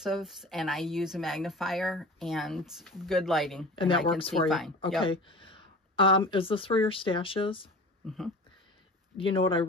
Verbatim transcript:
and I use a magnifier and good lighting. And, and that I works for you. Fine. Okay. Yep. Um, is this where your stash is? Mm-hmm. You know what I